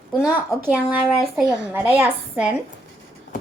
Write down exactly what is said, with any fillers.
Bunu okuyanlar varsa yorumlara yazsın.